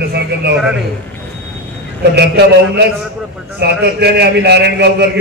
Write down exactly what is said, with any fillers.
दत्ता भाऊंनाच सातत्याने आम्ही नारायणगावकर